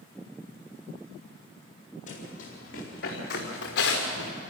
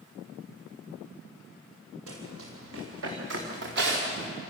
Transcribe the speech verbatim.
(no speech)